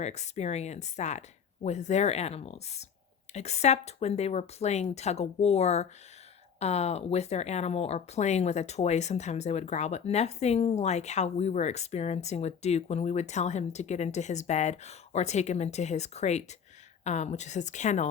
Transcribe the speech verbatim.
experience that with their animals, except when they were playing tug of war uh, with their animal or playing with a toy. Sometimes they would growl, but nothing like how we were experiencing with Duke when we would tell him to get into his bed or take him into his crate, um, which is his kennel.